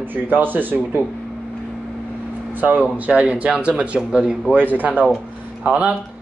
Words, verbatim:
举高四十五度，稍微往下一点，这样这么囧的脸不会一直看到我。好，那